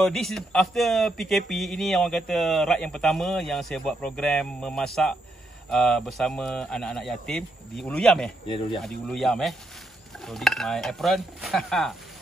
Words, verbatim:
So this is after P K P, ini orang kata ride yang pertama yang saya buat program memasak uh, bersama anak-anak yatim di Ulu Yam eh? Ya, yeah, di Ulu Yam. Di Ulu Yam eh. So this is my apron.